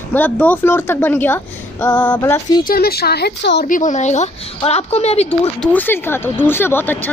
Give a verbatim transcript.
मतलब दो फ्लोर तक बन गया। मतलब फ्यूचर में शायद से और भी बनाएगा। और आपको मैं अभी दूर दूर से दिखाता हूँ, दूर से बहुत अच्छा